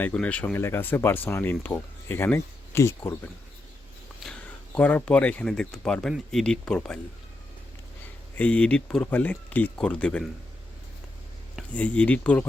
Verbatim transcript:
আইকনের সঙ্গে লেখা আছে পার্সোনাল ইনফো, এখানে ক্লিক করবেন। করার পর এখানে দেখতে পারবেন এডিট প্রোফাইল, এই এডিট প্রোফাইলে ক্লিক করে দেবেন। এই এডিট প্রোফাইল